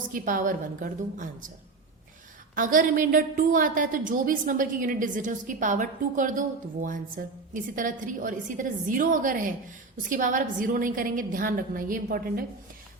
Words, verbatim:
उसकी power one कर दूं, आंसर। अगर रिमाइंडर टू आता है तो जो भी इस नंबर की यूनिट डिजिट है उसकी पावर टू कर दो तो वो आंसर। इसी तरह थ्री, और इसी तरह जीरो अगर है उसकी पावर आप जीरो नहीं करेंगे, ध्यान रखना ये इंपॉर्टेंट है।